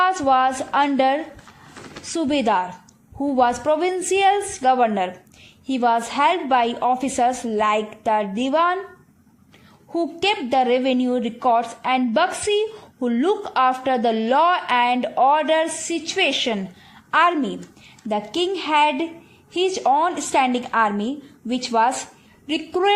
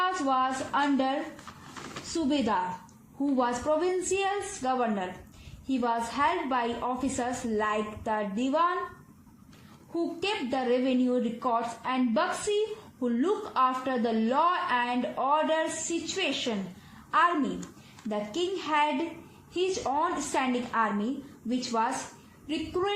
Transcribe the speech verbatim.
was under Subedar, who was provincial's governor. He was helped by officers like the Diwan, who kept the revenue records, and Bakshi, who looked after the law and order situation. Army. The king had his own standing army, which was recruited